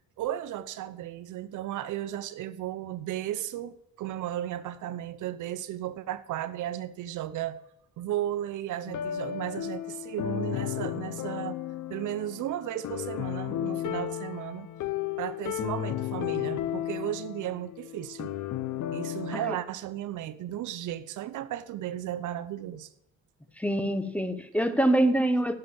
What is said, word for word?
Ou eu jogo xadrez, ou então ah, eu já eu vou, desço, como eu moro em apartamento, eu desço e vou para a quadra e a gente joga vôlei, a gente joga, mas a gente se une nessa, nessa pelo menos uma vez por semana, no final de semana, para ter esse momento família, porque hoje em dia é muito difícil. Isso relaxa a minha mente de um jeito, só em estar perto deles é maravilhoso. Sim, sim. Eu também tenho, eu